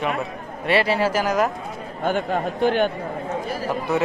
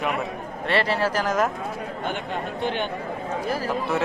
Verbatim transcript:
ತೊಗೊಂಬರ್ರಿ. Rate ಏನು ಹೇಳ್ತೇನೆ ಅದ ಅದಕ್ಕೆ ಹತ್ತೂರಿ ಹತ್ತು ಹತ್ತೂರಿ